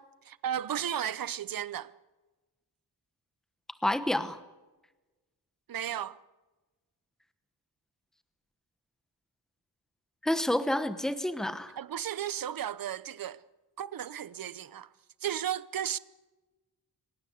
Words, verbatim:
呃，不是用来看时间的。怀表。没有。跟手表很接近了。呃，不是跟手表的这个功能很接近啊，就是说跟。